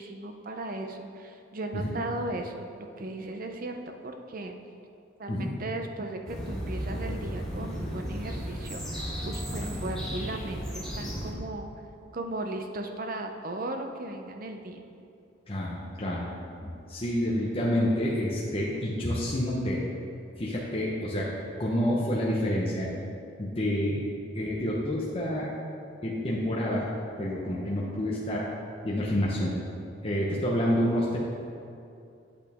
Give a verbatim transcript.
para eso. Yo he notado eso, lo que dices es cierto porque realmente después de que tú empiezas el día con un buen ejercicio, pues el cuerpo y la mente están como, como listos para todo lo que venga en el día. Claro, claro. Sí, definitivamente, este, y yo sí noté, fíjate, o sea, cómo fue la diferencia de, de, de toda esta eh, temporada, pero como que no pude estar yendo al gimnasio. Eh, te estoy hablando de unos